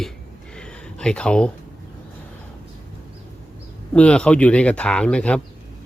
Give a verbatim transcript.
ให้เขาเมื่อเขาอยู่ในกระถางนะครับ